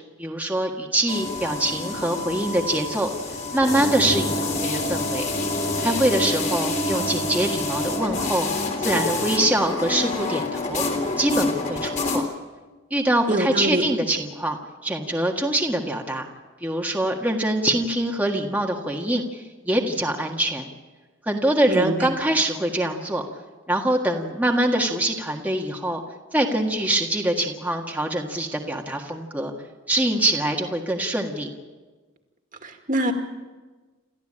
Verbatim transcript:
比如说语气、表情和回应的节奏，慢慢的适应团圆氛围。开会的时候，用简洁礼貌的问候、自然的微笑和适度点头，基本不会出错。遇到不太确定的情况，选择中性的表达，比如说认真倾听和礼貌的回应，也比较安全。很多的人刚开始会这样做，然后等慢慢的熟悉团队以后，再根据实际的情况调整自己的表达风格，适应起来就会更顺利。那